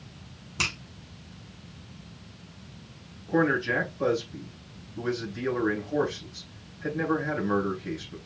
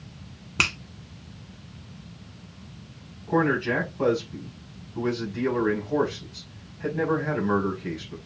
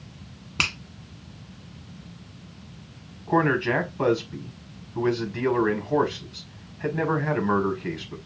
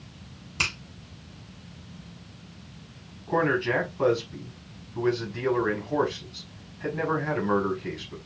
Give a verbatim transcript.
Coroner Jack Busby, who was a dealer in horses, had never had a murder case before.